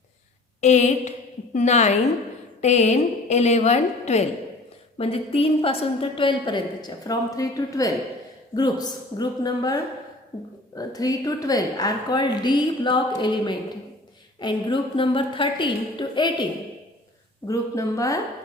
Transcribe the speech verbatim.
Eight nine ten eleven twelve म्हणजे तीनपासून तर ट्वेल्वपर्यंतच्या from three to twelve groups group number three to twelve R called D block element and group number thirteen to eighteen. Group number